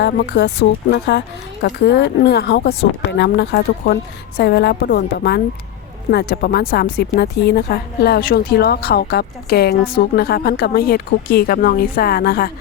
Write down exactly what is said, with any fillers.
มะเขือสุกนะคะก็คือเนื้อเฮาก็สุกไปน้ำนะคะทุกคนใส่เวลาประโดนประมาณน่าจะประมาณสามสิบนาทีนะคะแล้วช่วงที่รอเข้ากับแกงสุกนะคะพันกับมาเฮ็ดคุกกี้กับน้องอิซ่านะคะ